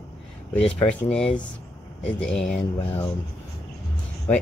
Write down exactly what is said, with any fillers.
who this person is, and well,